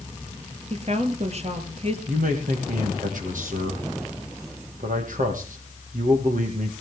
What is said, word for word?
He found Beauchamp pacing. You may think me impetuous, sir, but I trust you will believe me